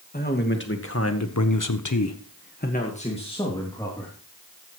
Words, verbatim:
I only meant to be kind and bring you some tea, and now it seems so improper.